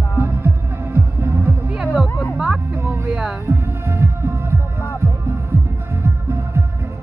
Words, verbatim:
Pievilkt maksimum vien.